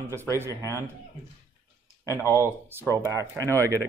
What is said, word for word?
Just raise your hand and I'll scroll back. I know I get